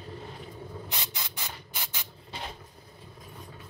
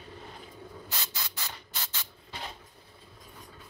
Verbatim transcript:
(no speech)